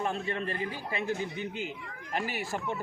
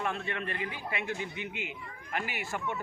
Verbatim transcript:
అందజేయడం జరిగింది. Thank you. దీనికి అన్ని సపోర్ట్